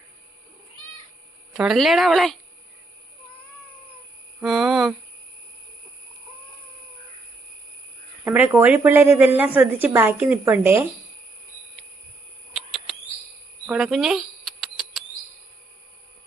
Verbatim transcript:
തൊടല്ലേടാ അവളെ. ആ നമ്മുടെ കോഴിപ്പിള്ളേർ ഇതെല്ലാം ശ്രദ്ധിച്ച് ബാക്കി നിപ്പുണ്ടേ. കൊടക്കുഞ്ഞേ